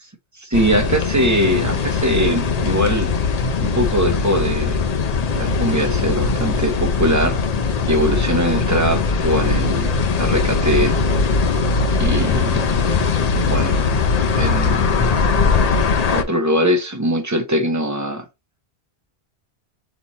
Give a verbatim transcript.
Sí, acá se, acá se igual un poco dejó de la cumbia de ser bastante popular y evolucionó en el trap o en el R K T y bueno, en otros lugares mucho el tecno ha,